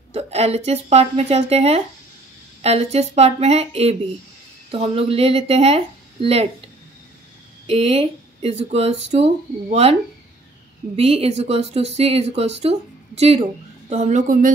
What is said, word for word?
तो LHS part में चलते हैं। एलएचएस पार्ट में है ए बी, तो हम लोग ले लेते हैं late A is equals to one, B is equals to C is equals to zero. तो हम लोग को मिल